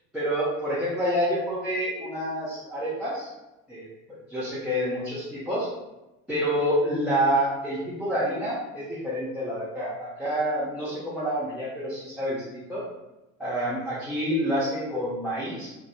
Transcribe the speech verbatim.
Pero, por ejemplo, allá yo probé unas arepas, eh, yo sé que hay de muchos tipos, pero la, el tipo de harina es diferente a la de acá. Acá no sé cómo la hagan allá, pero sí sabe distinto. Am, aquí la hacen con maíz